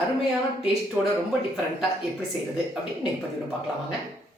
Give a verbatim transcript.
அருமையான டேஸ்ட்டோட ரொம்ப டிஃப்ரெண்ட்டாக எப்படி செய்கிறது அப்படின்னு இன்னைக்கு பதிவில் பார்க்கலாம் வாங்க.